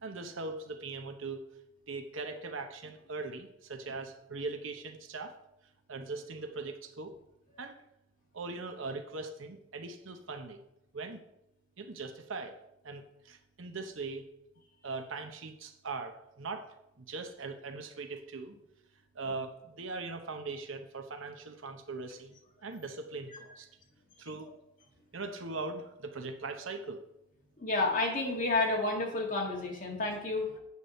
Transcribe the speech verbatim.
And this helps the P M O to take corrective action early, such as reallocation staff, adjusting the project scope, and or you know uh, requesting additional funding when you know justified. And in this way, uh, timesheets are not just ad- administrative tool; uh, they are you know foundation for financial transparency and discipline cost through you know throughout the project life cycle. Yeah, I think we had a wonderful conversation. Thank you.